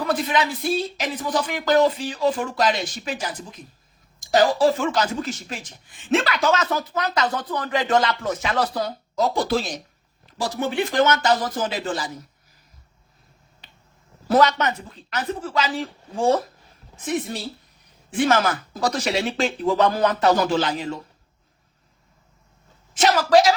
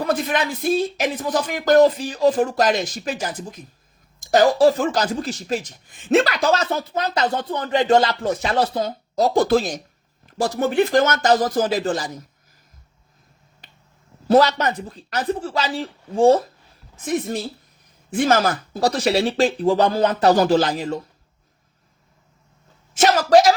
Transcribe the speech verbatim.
mo ti fi ra mi sí ẹni tí mo sọ fún yín pé ó fi ó forúkọ rẹ̀ sí page Aunty Bukky ó forúkọ Aunty Bukky sí page nígbà tó wá san one thousand two hundred dollar plus ṣálọ́sán ọ̀pọ̀ tó yẹn but mo believe pé one thousand two hundred dollar ni mo wá pa Aunty Bukky Aunty Bukky wá ní wo sis mi zi mama nǹkan tó ṣẹlẹ̀ ní pé ìwọ bá mú one thousand dollar yẹn lọ ṣé mo pé